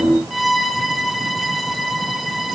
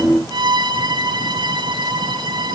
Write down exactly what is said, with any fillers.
(no speech)